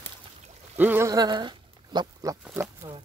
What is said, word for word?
lóc lóc lóc